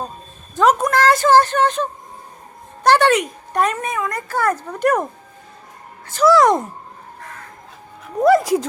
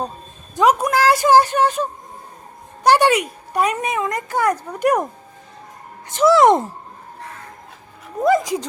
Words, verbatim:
ঝকুনা আসো আসো আসো তাড়াতাড়ি, টাইম নেই, অনেক কাজ। বাবুটিও আসো বলছি।